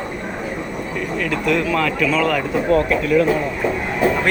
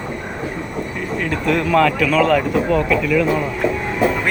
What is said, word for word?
എടുത്ത് മാറ്റുന്നുള്ളതാണ്, എടുത്ത് പോക്കറ്റിലിടുന്നുള്ളതാണ്. അപ്പോൾ